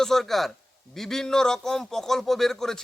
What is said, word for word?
সরকার বিভিন্ন রকম প্রকল্প বের করেছে।